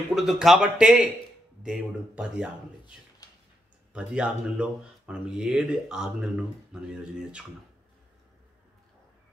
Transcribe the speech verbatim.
చేయకూడదు కాబట్టే దేవుడు పది ఆజ్ఞలు ఇచ్చాడు. పది ఆజ్ఞల్లో మనం ఏడు ఆజ్ఞలను మనం ఈరోజు నేర్చుకున్నాం.